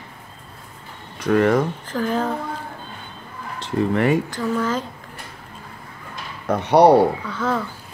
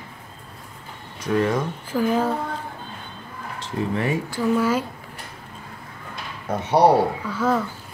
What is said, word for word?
Drill. Drill. To make. To make. A hole. A hole.